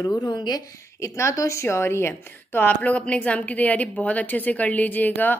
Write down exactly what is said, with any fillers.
ज़रूर होंगे, इतना तो श्योर ही है। तो आप लोग अपने एग्ज़ाम की तैयारी बहुत अच्छे से कर लीजिएगा